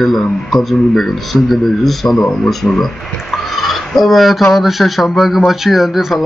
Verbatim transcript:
Kazım'ın da sıkıntı, sana da olmuş mu da. Evet arkadaşlar, Şampiyonlar maçı yendi falan.